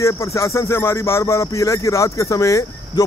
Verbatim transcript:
ये प्रशासन से हमारी बार बार अपील है कि रात के समय जो